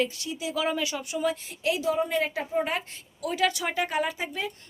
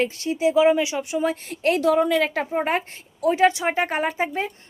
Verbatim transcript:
শীতে গরমে সবসময় এই ধরনের একটা প্রোডাক্ট, ওইটার ছয়টা কালার থাকবে।